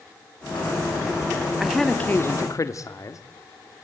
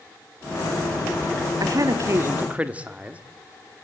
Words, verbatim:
I had occasion to criticize